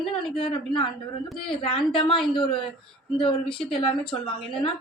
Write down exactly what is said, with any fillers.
என்ன நினைக்கிறார் அப்படின்னா, ஆண்டவர் வந்து ரேண்டமாக இந்த ஒரு இந்த ஒரு விஷயத்தை எல்லாருமே சொல்லுவாங்க. என்னென்னா